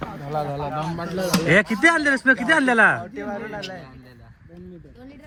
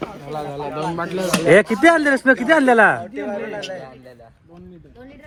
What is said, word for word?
हे किती आणलेलं किती आणलेला